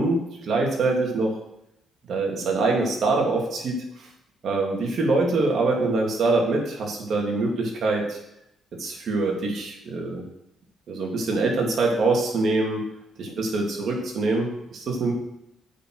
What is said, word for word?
und gleichzeitig noch da sein eigenes Startup aufzieht. Ähm, wie viele Leute arbeiten in deinem Startup mit? Hast du da die Möglichkeit, jetzt für dich äh, so ein bisschen Elternzeit rauszunehmen, dich ein bisschen zurückzunehmen? Ist das eine